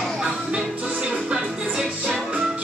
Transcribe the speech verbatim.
I'm meant to sing with preposition.